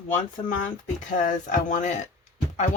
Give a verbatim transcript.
once a month because I want it, I want